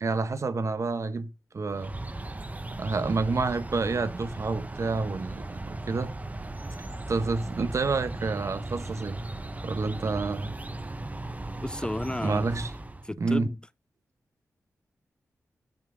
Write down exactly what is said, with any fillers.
هي على حسب أنا بقى أجيب ه- مجموعة هيبقى إيه على الدفعة وبتاع وال- وكده. أنت أنت- أنت إيه رأيك هتخصص إيه؟ ولا أنت بص هو انا مالكش؟ في الطب مم.